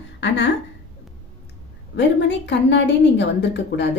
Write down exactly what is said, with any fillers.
ஆனால் வெறுமனே கண்ணாடி நீங்கள் வந்திருக்கக்கூடாது.